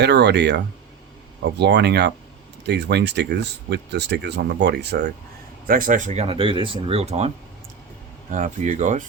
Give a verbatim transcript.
better idea of lining up these wing stickers with the stickers on the body. So Zach's actually going to do this in real time uh, for you guys.